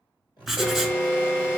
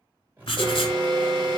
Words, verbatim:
(no speech)